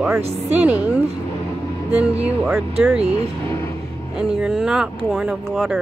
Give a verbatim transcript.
are sinning, then you are dirty and you're not born of water.